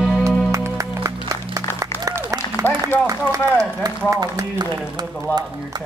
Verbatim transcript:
Thank you all so much. That's for all of you that have lived a lot in your time.